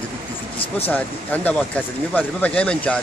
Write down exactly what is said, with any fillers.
tutti i figli sposati, andavo a casa di mio padre, papà che hai mangiato?